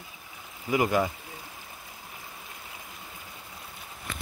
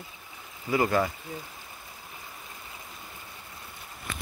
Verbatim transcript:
Little guy. Yeah.